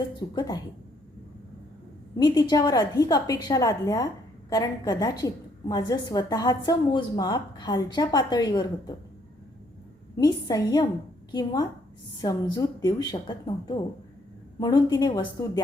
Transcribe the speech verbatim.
चुकत आहे. मी तिच्यावर अधिक अपेक्षा लादल्या कारण कदाचित माझं स्वतःचं मोजमाप खालच्या पातळीवर होतं. मी संयम किंवा समजूत देऊ शकत नव्हतो म्हणून तिने वस्तू द्या